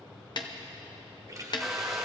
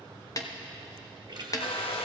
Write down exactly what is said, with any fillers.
(no speech)